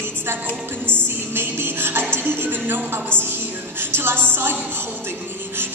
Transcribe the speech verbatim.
It's that open sea. Maybe I didn't even know I was here till I saw you holding me.